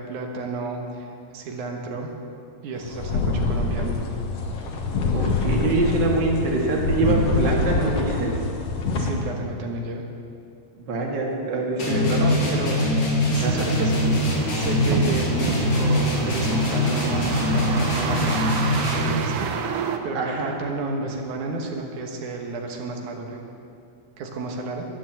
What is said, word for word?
plátano, cilantro y este es el sancocho colombiano. Ok, oye, suena muy interesante. ¿Lleva plátano? Sí, plátano también lleva. Vaya, a veces no, no, pero sabes que sé que de México es un plátano. Pero el plátano no es el banano, sino que es la versión más madura, que es como salada.